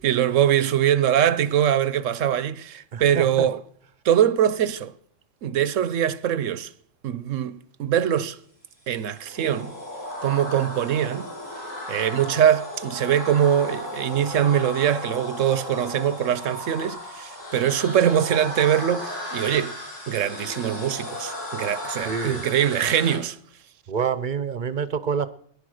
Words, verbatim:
y los bobbies subiendo al ático a ver qué pasaba allí. Pero todo el proceso de esos días previos, mm, verlos en acción, cómo componían, eh, muchas se ve cómo inician melodías que luego todos conocemos por las canciones, pero es súper emocionante verlo y oye, grandísimos músicos, gra- o sea, Sí. increíble, genios. Guau, a mí, a mí me tocó la